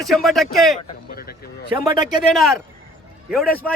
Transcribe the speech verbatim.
शंभर टक्के शंभर टक्के देणार एवढेच.